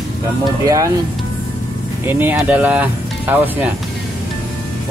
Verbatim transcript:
Kemudian ini adalah sausnya.